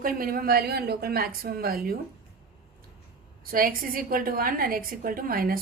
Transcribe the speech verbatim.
local minimum value and local maximum value. So x is equal to one and x equal to minus